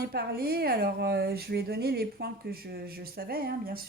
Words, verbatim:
parlé, alors euh, je lui ai donné les points que je, je savais, hein, bien sûr.